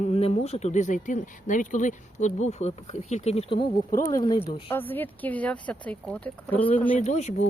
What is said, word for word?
Не може туди зайти, навіть коли от був кілька днів тому був проливний дощ. А звідки взявся цей котик? Проливний Розкажи. дощ був.